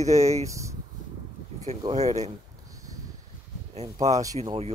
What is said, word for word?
days, you can go ahead and and pass, you know, your